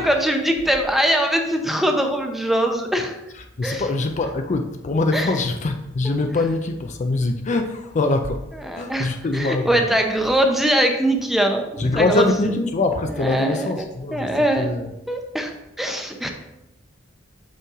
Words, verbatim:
Quand tu me dis que t'aimes Aya, en fait, c'est trop drôle, genre. Je sais pas, j'ai pas, écoute, pour ma défense, j'aimais pas Nicki pour sa musique. Voilà quoi. Ouais, t'as grandi avec Nicki, hein. J'ai grandi avec Nicki, tu vois, après c'était la naissance.